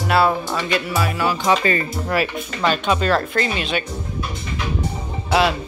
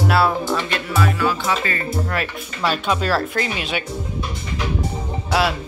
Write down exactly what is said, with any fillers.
now I'm getting my non-copyright, my copyright-free music. Um,